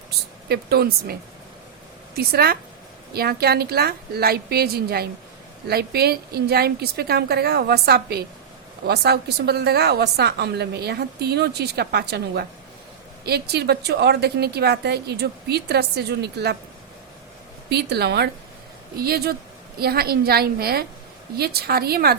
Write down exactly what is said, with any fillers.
Peptones में। तीसरा यहाँ क्या निकला, लाइपेज एंजाइम। लाइपेज एंजाइम किस पे काम करेगा, वसा पे। वसा किस में बदल देगा, वसा अम्ल में। यहाँ तीनों चीज का पाचन हुआ। एक चीज बच्चों और देखने की बात है कि जो पीत रस से जो निकला पीत लवण, ये जो यहाँ एंजाइम है ये क्षारीय माध्यम